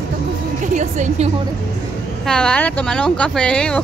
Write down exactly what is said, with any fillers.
Estos que yo, señores. Cabal, a tomarnos un café.